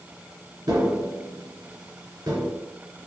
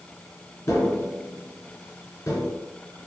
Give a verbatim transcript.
(no speech)